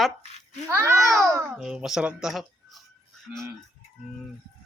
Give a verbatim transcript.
Oh, masarap daw. Mm. Mm.